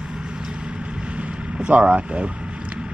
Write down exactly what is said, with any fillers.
It's alright though.